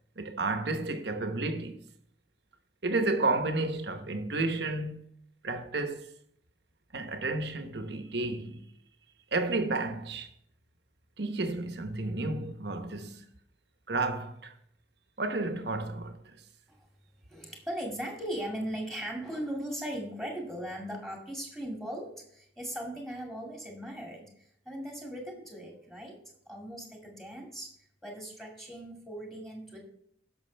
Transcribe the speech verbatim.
with artistic capabilities. It is a combination of intuition, practice, and attention to detail. Every batch teaches me something new about this craft. What are your thoughts about this? Well, exactly. I mean, like hand pulled noodles are incredible, and the artistry involved is something I have always admired. I mean, there's a rhythm to it, right? Almost like a dance, where the stretching, folding, and twi-